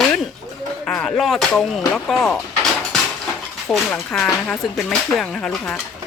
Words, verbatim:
พื้นอ่าลอดตรงแล้วก็โครงหลังคานะคะซึ่งเป็นไม้เครื่องนะคะลูกค้า